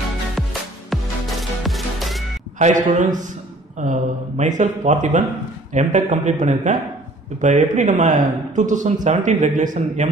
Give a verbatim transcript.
Hi students, uh, myself Parthiban, M Tech complete பண்ணிருக்கேன். இப்போ எப்படி நம்ம twenty seventeen regulation